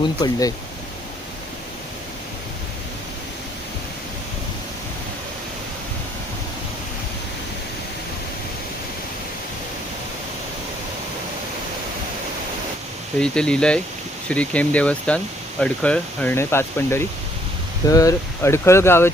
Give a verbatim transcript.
ऊन पडलंय. तर इथे लिहिलं आहे श्री खेम देवस्थान अडखळ हळणे पाच पंढरी. तर अडखळ गावाची